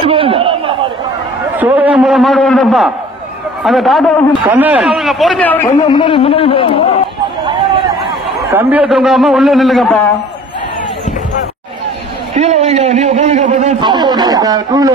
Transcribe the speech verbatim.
சோழ மாடுவாண்டப்பா அந்த டாடா கொஞ்சம் முன்னாடி முன்னாடி கம்பியை தொங்காம உள்ள நில்லுங்கப்பா. கீழே வைங்க, நீ உட்காந்துக்க.